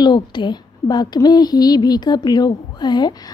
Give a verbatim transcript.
लोग थे। वाक्य में ही भी का प्रयोग हुआ है